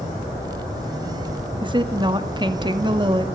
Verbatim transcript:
Is it not painting the lily?